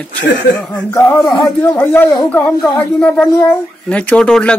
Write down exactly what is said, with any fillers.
अच्छा हम कहा रहा दिया भैया, यहू का हम कहा कि न बनवाओ, नहीं चोट वोट लग